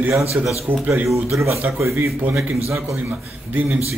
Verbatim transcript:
Indijance da skupljaju drva, tako i vi po nekim znakovima dimnim